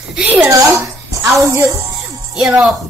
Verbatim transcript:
You know, I was just, you know,